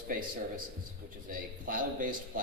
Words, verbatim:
Space Services, which is a cloud-based platform